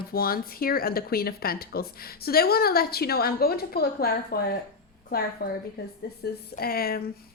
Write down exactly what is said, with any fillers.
of Wands here and the Queen of Pentacles. So they want to let you know, I'm going to pull a clarifier, clarifier because this is, um,